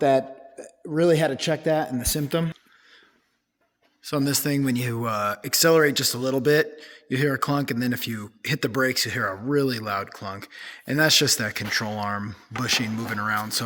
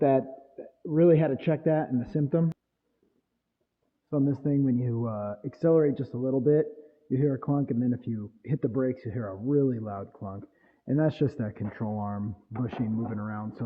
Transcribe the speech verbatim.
that really had to check that in the symptom. So on this thing, when you uh, accelerate just a little bit, you hear a clunk, and then if you hit the brakes, you hear a really loud clunk. And that's just that control arm bushing moving around. So